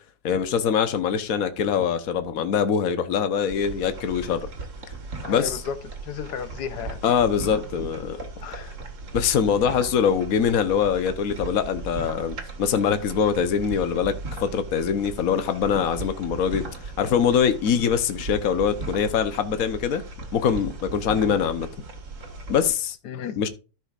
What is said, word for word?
هي مش نازله معايا عشان معلش يعني اكلها واشربها، ما عندها ابوها يروح لها بقى ايه ياكل ويشرب ايوه بس. بالظبط، انت بتنزل تغذيها يعني. اه بالظبط ما- بس الموضوع حاسه لو جه منها اللي هو جاي تقول لي طب لا انت مثلا بقالك اسبوع بتعزمني ولا بقالك فتره بتعزمني، فاللي هو انا حابه انا اعزمك المره دي، عارف لو الموضوع يجي بس بالشياكه واللي هو تكون هي فعلا حابه تعمل كده، ممكن ما يكونش عندي مانع عامه. بس مم. مش